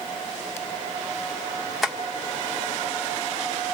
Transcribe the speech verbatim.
(no speech)